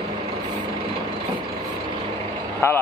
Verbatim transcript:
好了。